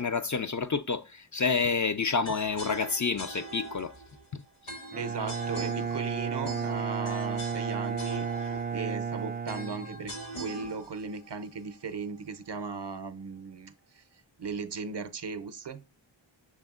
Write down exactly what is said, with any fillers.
generazione, soprattutto se diciamo è un ragazzino, se è piccolo. Esatto, è piccolino, ha sei anni e stavo optando anche per quello con le meccaniche differenti che si chiama um, Le Leggende Arceus,